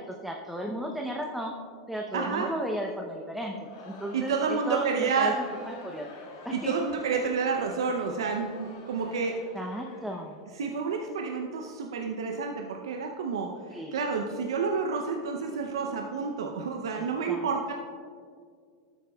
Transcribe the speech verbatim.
O sea, todo el mundo tenía razón, pero todo el mundo Ajá. lo veía de forma diferente. Y Entonces, todo el mundo eso me parece quería supercurioso. y todo el mundo quería tener la razón, o sea, n como que Exacto. sí, fue un experimento superinteresante, porque era como, Sí. claro, si yo lo veo rosa, entonces es rosa, punto. O sea, no me importa Exacto.